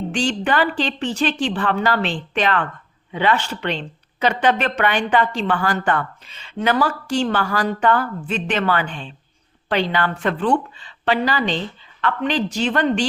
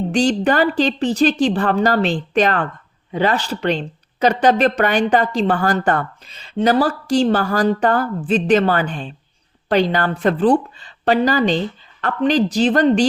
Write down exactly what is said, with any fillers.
दीपदान के पीछे की भावना में त्याग, राष्ट्र प्रेम, कर्तव्य परायणता की महानता, नमक की महानता विद्यमान है। परिणाम स्वरूप पन्ना ने अपने जीवन दीप